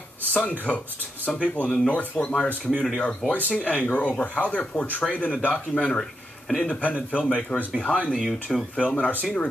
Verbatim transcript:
Suncoast. Some people in the North Fort Myers community are voicing anger over how they're portrayed in a documentary. An independent filmmaker is behind the YouTube film, and our senior